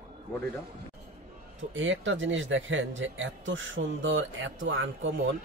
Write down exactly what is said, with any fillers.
বডিটা। তো এই একটা জিনিস দেখেন যে এত সুন্দর, এত আনকমন,